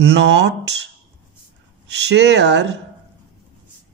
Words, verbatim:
not share